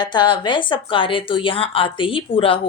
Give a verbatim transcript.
था वह सब कार्य तो यहाँ आते ही पूरा हो